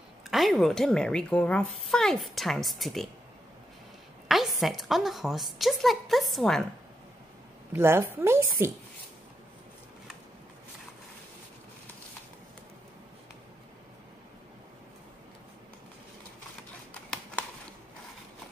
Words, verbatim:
I rode the merry-go-round five times today. I sat on a horse just like this one. Love, Macy.